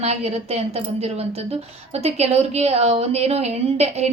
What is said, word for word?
ಚೆನ್ನಾಗಿರುತ್ತೆ ಅಂತ ಬಂದಿರುವಂಥದ್ದು. ಮತ್ತು ಕೆಲವ್ರಿಗೆ ಒಂದೇನೋ ಎಂಡೆ